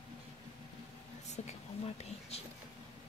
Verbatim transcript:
Let's look at one more page.